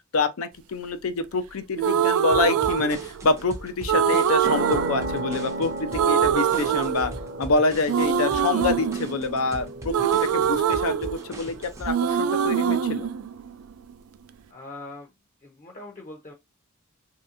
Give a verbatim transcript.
তো আপনাকে কি মূলত এই যে প্রকৃতির বিজ্ঞান বলাই কি মানে বা প্রকৃতির সাথে এটার সম্পর্ক আছে বলে বা প্রকৃতিকে এটা বিশ্লেষণ বা বলা যায় যে এটার সংজ্ঞা দিচ্ছে বলে বা প্রকৃতিটাকে বুঝতে সাহায্য করছে বলে কি আপনার আকর্ষণটা তৈরি হয়েছিল? আ মোটামুটি বলতে